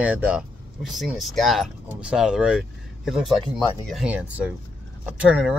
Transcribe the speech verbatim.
And uh, we've seen this guy on the side of the road. He looks like he might need a hand, so I'm turning around.